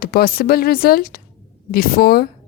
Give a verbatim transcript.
The possible result before